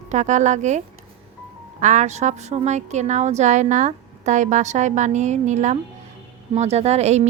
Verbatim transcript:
টাকা লাগে আর সব সময় কেনাও যায় না, তাই বাসায় বানিয়ে নিলাম মজাদার এই